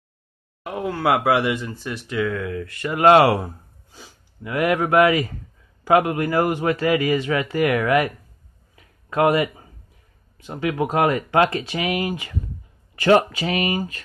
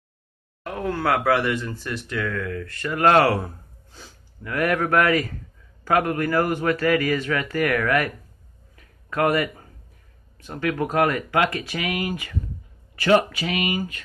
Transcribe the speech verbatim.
Oh, my brothers and sisters, shalom. Now everybody probably knows what that is right there, right? Call that, some people call it pocket change, chump change,